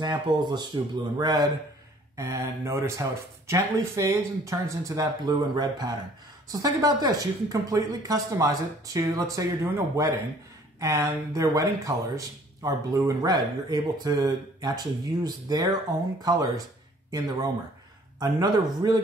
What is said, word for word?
examples. Let's do blue and red, and notice how it gently fades and turns into that blue and red pattern. So think about this. You can completely customize it to, let's say you're doing a wedding and their wedding colors are blue and red. You're able to actually use their own colors in the roamer. Another really